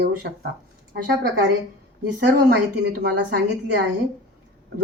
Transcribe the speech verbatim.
देऊ शकता. अशा प्रकारे ही सर्व माहिती मी तुम्हाला सांगितली आहे.